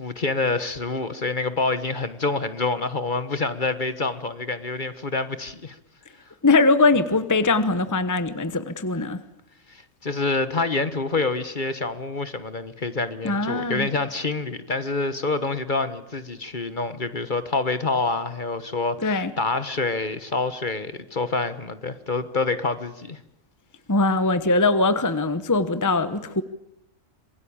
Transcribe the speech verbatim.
五天的食物，所以那个包已经很重很重了，我们不想再背帐篷，就感觉有点负担不起。那如果你不背帐篷的话，那你们怎么住呢？就是它沿途会有一些小木屋什么的，你可以在里面住，啊、有点像青旅，但是所有东西都要你自己去弄，就比如说套被套啊，还有说打水、烧水、做饭什么的，都都得靠自己。哇，我觉得我可能做不到